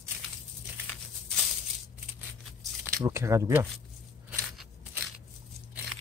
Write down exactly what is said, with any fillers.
이렇게 해가지고요.